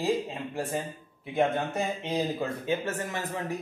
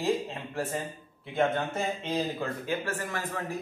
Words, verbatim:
A M plus N, क्योंकि आप जानते हैं A N equal to A plus N minus one D.